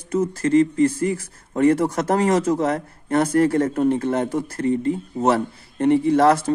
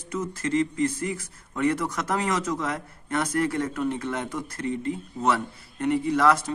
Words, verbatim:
to three P six और ये तो खत्म ही हो चुका है, यहाँ से एक इलेक्ट्रॉन निकला है तो थ्री डी वन, यानी कि लास्ट